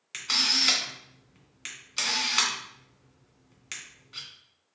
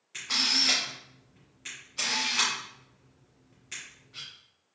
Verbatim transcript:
(no speech)